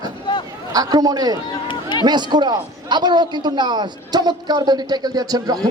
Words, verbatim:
আক্রমণে মেসকোরা আবারও কিন্তু না, চমৎকার বডি ট্যাকেল দিয়েছেন।